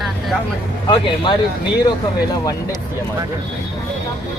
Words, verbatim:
okay, మరి మీరు ఒకవేళ వన్ డే సీఎం